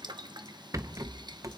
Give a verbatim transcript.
(no speech)